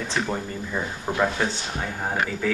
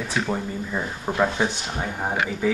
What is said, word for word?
T-boy meme here. For breakfast, I had a bagel.